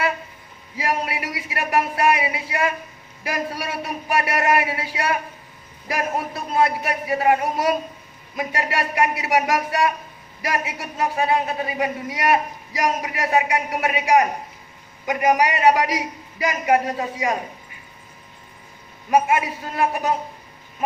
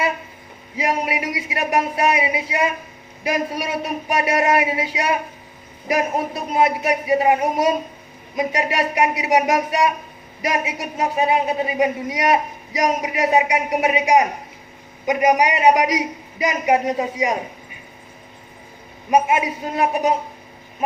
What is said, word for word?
yang melindungi segenap bangsa Indonesia dan seluruh tumpah darah Indonesia, dan untuk memajukan kesejahteraan umum, mencerdaskan kehidupan bangsa, dan ikut melaksanakan ketertiban dunia yang berdasarkan kemerdekaan, perdamaian abadi, dan keadilan sosial. Maka disusunlah kebang